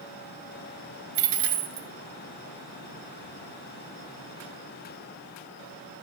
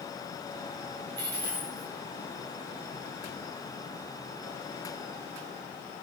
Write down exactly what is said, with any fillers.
(no speech)